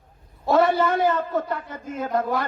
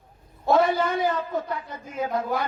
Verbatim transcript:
और अल्लाह ने आपको ताकत दी है भगवान